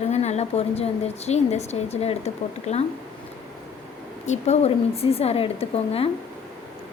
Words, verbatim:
நல்லா பொரிஞ்சு வந்துருச்சு. இந்த ஸ்டேஜில் எடுத்து போட்டுக்கலாம். இப்போ ஒரு மிக்ஸி சாரை எடுத்துக்கோங்க.